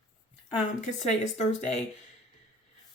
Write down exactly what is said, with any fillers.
um, because today is Thursday.